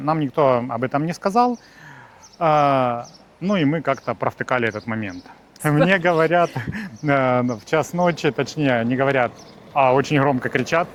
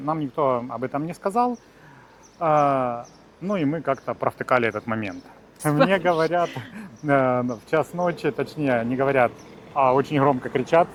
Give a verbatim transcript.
Нам никто об этом не сказал, а, ну и мы как-то провтыкали этот момент. Мне говорят в час ночи, точнее не говорят, а очень громко кричат.